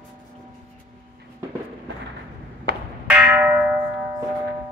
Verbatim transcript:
(no speech)